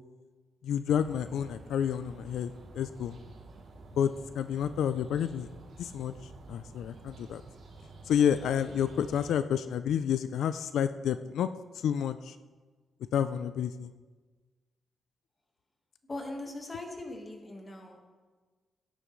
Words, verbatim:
You drag my own, I carry your own on my head. Let's go. But it can be a matter of your baggage is this much. Ah, sorry, I can't do that. So yeah, I am your que- to answer your question. I believe yes, you can have slight depth, not too much, without vulnerability. But in the society we live in now,